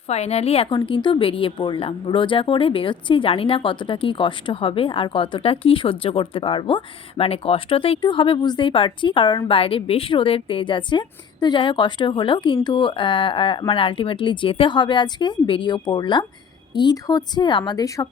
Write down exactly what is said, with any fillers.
Finally এখন কিন্তু বেরিয়ে পড়লাম। রোজা করে বেরোচ্ছি, জানি না কতটা কি কষ্ট হবে আর কতটা কি সহ্য করতে পারবো। মানে কষ্ট তো একটু হবে বুঝতেই পারছি, কারণ বাইরে বেশ রোদের তেজ আছে। তো যাই হোক কষ্ট হলেও কিন্তু মানে আলটিমেটলি যেতে হবে, আজকে বেরিয়েও পড়লাম। ঈদ হচ্ছে আমাদের সব